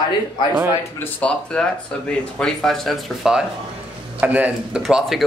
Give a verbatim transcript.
I did. I decided right. to put a stop to that, so I made twenty-five cents for five, and then the profit goes